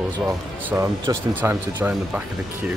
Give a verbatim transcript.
as well, so I'm just in time to join the back of the queue.